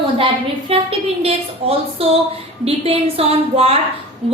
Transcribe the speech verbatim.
That refractive index also depends on what?